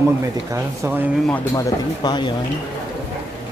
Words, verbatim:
Mag-medical. So, yung may mga dumadating pa, yan.